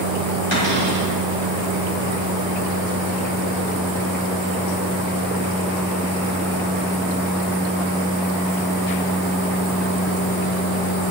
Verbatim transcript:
(no speech)